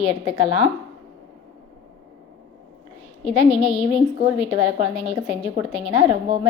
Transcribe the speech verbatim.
எடுத்துக்கலாம். இதை நீங்கள் ஈவினிங் ஸ்கூல் விட்டு வர குழந்தைங்களுக்கு செஞ்சு கொடுத்தீங்கன்னா ரொம்பவுமே